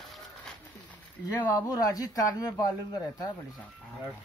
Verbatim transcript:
ये बाबू रांची ताज में बालू में रहता है बड़ी साहब।